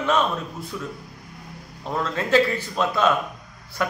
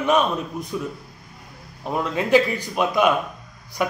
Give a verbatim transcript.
அவனுக்கு உசுறு. அவனோட நெஞ்சை கிழிச்சு பார்த்தா சக்தி